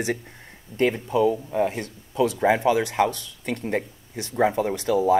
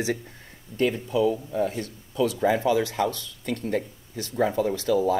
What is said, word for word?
visit David Poe, uh, his Poe's grandfather's house, thinking that his grandfather was still alive.